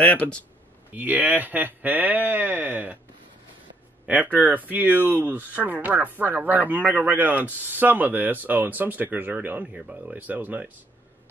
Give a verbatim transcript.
Happens. Yeah. After a few mega rega on some of this. Oh, and some stickers are already on here, by the way, so that was nice.